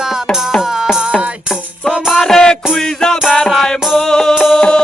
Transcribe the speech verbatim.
নাই তোমারে খুঁজা বেড়াই মো